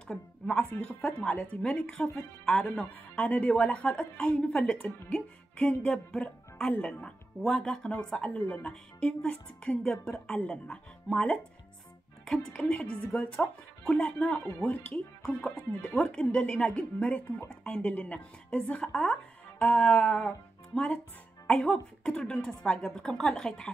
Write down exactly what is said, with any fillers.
تكون معصي خفت مالتي منك خفت عارنو أنا دي ولا خلقت أين فلت جن كنجبر علنا واقع نوصل علنا إنفست كنجبر علنا مالت كنت كن حد زقلته كلنا ورقي كنقعد ند ورق ندلنا جن مريت كنقعد عين دلنا إذا آه مالت I hope كتردون تسفى قبل كم قال خيت